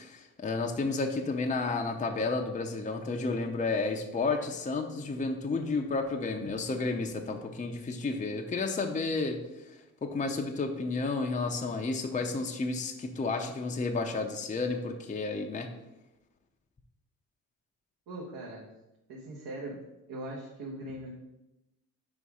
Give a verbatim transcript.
Uh, nós temos aqui também na, na tabela do Brasileirão, até onde eu lembro, é Sport, Santos, Juventude e o próprio Grêmio. Eu sou gremista, tá um pouquinho difícil de ver. Eu queria saber um pouco mais sobre a tua opinião em relação a isso, quais são os times que tu acha que vão ser rebaixados esse ano e por quê aí, né? Pô, cara, ser sincero, eu acho que o Grêmio